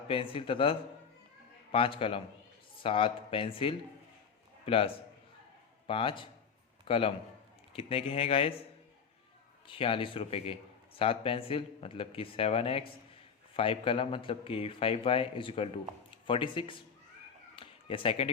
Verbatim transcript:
Pencil तथा पाँच कलम, सात पेंसिल प्लस पाँच कलम कितने के हैं गाइस? छियालीस रुपये के। सात पेंसिल मतलब कि सेवन एक्स, फाइव कलम मतलब कि five Y is equal to forty six. या सेकेंड